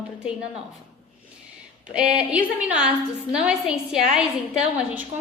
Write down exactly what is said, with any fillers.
proteína nova. É, e os aminoácidos não essenciais, então, a gente